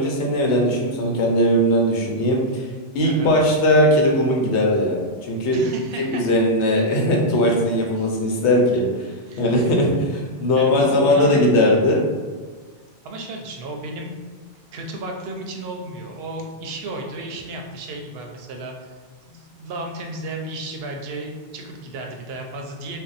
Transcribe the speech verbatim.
Senin evden düşüneyim, sonra kendi evimden düşüneyim. İlk başta kedi kumun giderdi ya. Çünkü kim üzerine tuvaletin yapılmasını ister ki? Yani normal zamanda da giderdi. Ama şöyle düşün, o benim kötü baktığım için olmuyor. O işi oydu ve işini yaptı. Şey var mesela, lağım temizleyen bir işçi bence çıkıp giderdi, bir daha yapmazdı diye